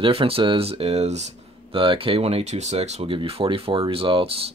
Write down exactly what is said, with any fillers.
The difference is, is the K one eight two six will give you forty-four results,